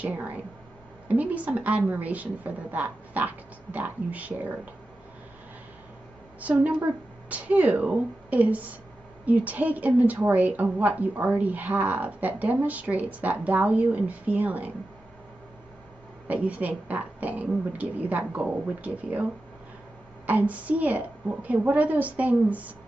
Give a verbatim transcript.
sharing. And maybe some admiration for the, that fact that you shared. So number two is you take inventory of what you already have that demonstrates that value and feeling that you think that thing would give you, that goal would give you, and see it. Okay, what are those things